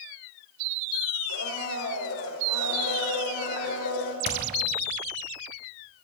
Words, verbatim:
(no speech)